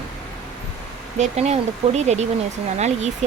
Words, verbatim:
ஏற்கனவே அந்த பொடி ரெடி பண்ணி வச்சுருந்தனால ஈஸியாக